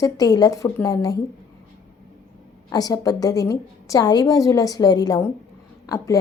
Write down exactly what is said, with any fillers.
तर तेलात फुटणार नाही. अशा पद्धतीने चारी बाजूला स्लरी लावून आपल्या